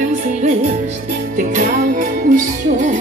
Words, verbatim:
celeste de calmo, o sol.